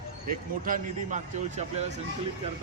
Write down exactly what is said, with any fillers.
एक मोठा निधी मागच्या वर्षी आपल्याला संकलित करता